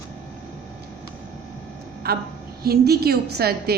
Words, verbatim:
अब हिंदी के उपसर्ग